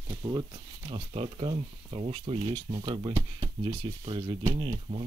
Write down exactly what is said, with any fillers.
Так вот, остатка того, что есть. Ну, как бы здесь есть произведения, их можно